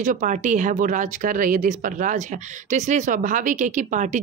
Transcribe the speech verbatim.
जो पार्टी है वो राज कर रही है, देश पर राज है, तो इसलिए स्वाभाविक है कि पार्टी